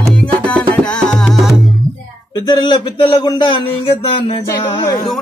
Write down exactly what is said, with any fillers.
पितरला पितलगुंडा नींग दानडा